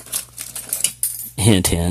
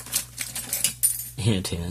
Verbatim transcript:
Hint, hint.